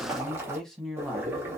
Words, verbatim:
any place in your life